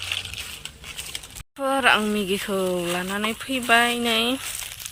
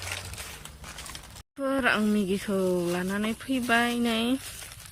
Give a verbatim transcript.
आं मेगिखौ लानानै फैबाय नै